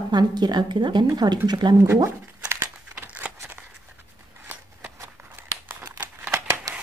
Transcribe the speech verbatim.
مانيكير او كده يعني. هوريكم شكلها من جوه.